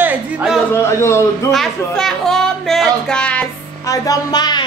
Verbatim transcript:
You know, I just, I just do I prefer homemade, guys. I don't mind.